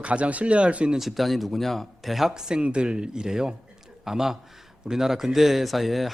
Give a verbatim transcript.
가장 신뢰할 수 있는 집단이 누구냐? 대학생들이래요. 아마 우리나라 근대사에